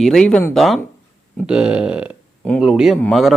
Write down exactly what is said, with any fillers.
இறைவன் தான் இந்த உங்களுடைய மகர